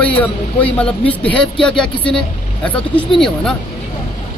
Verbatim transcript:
कोई कोई मतलब मिसबिहेव किया गया किसी ने, ऐसा तो कुछ भी नहीं हुआ ना।